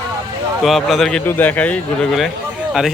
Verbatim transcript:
তো আপনাদেরকে একটু দেখাই ঘুরে ঘুরে।